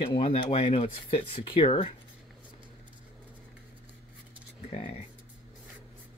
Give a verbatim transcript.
one, that way I know it's fit secure. Okay.